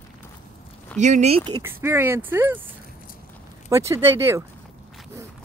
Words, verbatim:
unique experiences. What should they do?